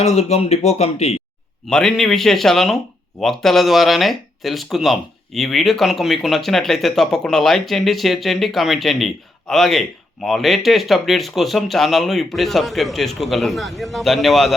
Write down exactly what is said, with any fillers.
Kalyandurg depot committee మరిన్ని విశేషాలను వక్తల ద్వారానే తెలుసుకుందాం. ఈ వీడియో కనుక మీకు నచ్చినట్లయితే తప్పకుండా లైక్ చేయండి, షేర్ చేయండి, కామెంట్ చేయండి. అలాగే మా లేటెస్ట్ అప్డేట్స్ కోసం ఛానల్ను ఇప్పుడే సబ్స్క్రైబ్ చేసుకోగలరు. ధన్యవాదాలు.